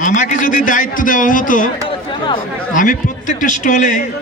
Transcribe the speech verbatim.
আমাকে যদি দায়িত্ব দেওয়া হতো আমি প্রত্যেকটা স্টলে